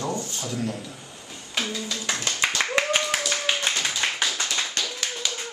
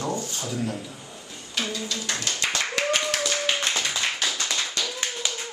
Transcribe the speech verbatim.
과정이 나옵니다.